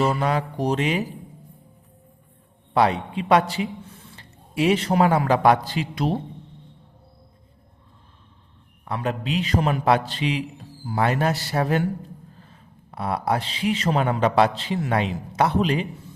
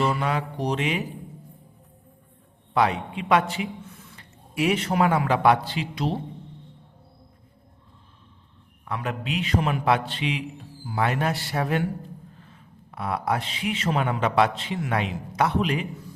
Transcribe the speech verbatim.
তুলনা করে পাই কি পাচ্ছি এ সমান আমরা পাচ্ছি টু, আমরা বি সমান পাচ্ছি মাইনাস সেভেন আর সি সমান আমরা পাচ্ছি নাইন। তাহলে